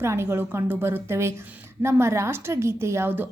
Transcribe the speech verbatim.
ಪ್ರಾಣಿಗಳು ಕಂಡುಬರುತ್ತವೆ. ನಮ್ಮ ರಾಷ್ಟ್ರಗೀತೆ ಯಾವುದು?